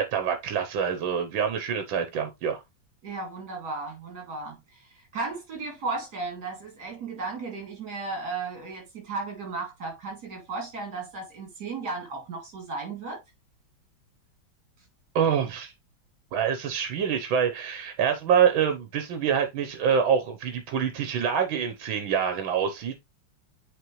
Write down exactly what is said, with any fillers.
Wetter war klasse, also wir haben eine schöne Zeit gehabt, ja. Ja, wunderbar, wunderbar. Kannst du dir vorstellen, das ist echt ein Gedanke, den ich mir äh, jetzt die Tage gemacht habe, kannst du dir vorstellen, dass das in zehn Jahren auch noch so sein wird? Oh, ja, es ist schwierig, weil erstmal äh, wissen wir halt nicht äh, auch, wie die politische Lage in zehn Jahren aussieht.